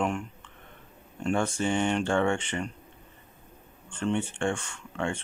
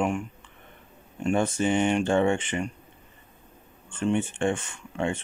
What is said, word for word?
um, in that same direction to meet F, right?